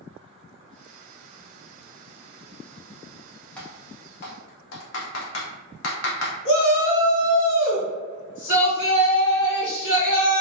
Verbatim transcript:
Woo! Sophie Sugar!